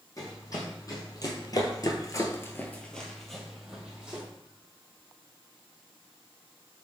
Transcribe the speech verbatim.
(no speech)